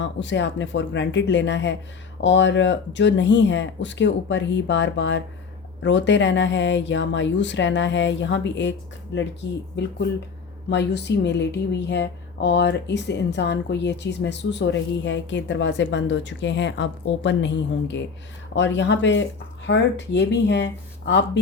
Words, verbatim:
उसे आपने for granted लेना है और जो नहीं है उसके ऊपर ही बार बार रोते रहना है या मायूस रहना है। यहाँ भी एक लड़की बिल्कुल मायूसी में लेटी हुई है और इस इंसान को ये चीज़ महसूस हो रही है कि दरवाज़े बंद हो चुके हैं, अब ओपन नहीं होंगे। और यहाँ पे हर्ट ये भी हैं, आप भी